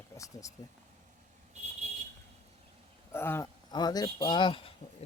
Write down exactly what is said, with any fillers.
আস্তে আস্তে আমাদের পা